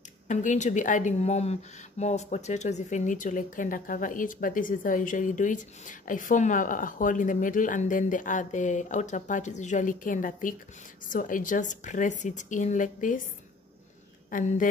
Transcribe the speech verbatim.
I'm going to be adding more more of potatoes if I need to, like kind of cover it, but this is how I usually do it. I form a, a hole in the middle, and then the uh, the outer part is usually kind of thick, so I just press it in like this, and then